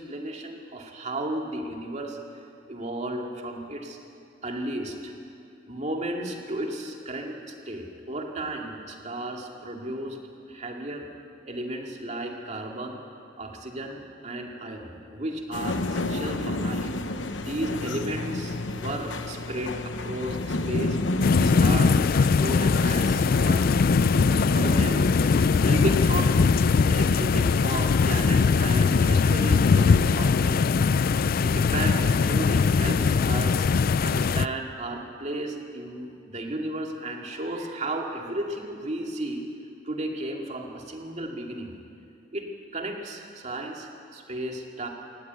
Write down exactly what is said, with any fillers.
explanation of how the universe evolved from its earliest moments to its current state. Over time, stars produced heavier elements like carbon, oxygen, and iron, which are essential for life. These elements were spread across space, stars leaving from electronic or planets and different stars and are placed in the universe and shows how everything we see today came from a single beginning. It connects science, space, time,